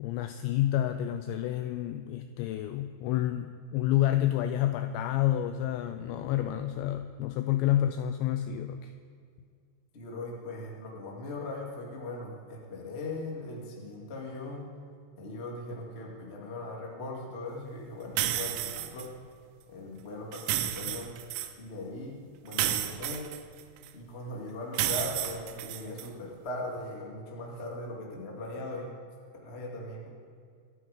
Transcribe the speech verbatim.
una cita, te cancelen este, un, un lugar que tú hayas apartado, o sea, no, hermano, o sea, no sé por qué las personas son así, bro. Sí, bro, y pues lo que más me dio rabia fue que, bueno, esperé el, el siguiente avión, ellos dijeron que pues, ya me iban a dar reembolso y todo eso, y yo dije, bueno, igual, nosotros, el vuelo para el siguiente avión, y de ahí, bueno, me tomé, y cuando llego al lugar, obviamente llegué súper tarde, llegué mucho más tarde de lo que tenía planeado, y pues, a ella también